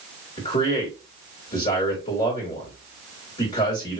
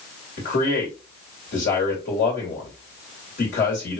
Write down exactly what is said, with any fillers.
to create, desireth the loving one, because he